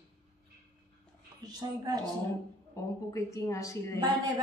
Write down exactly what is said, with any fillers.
Soy Bárbara. Un, un poquitín así de... Vale,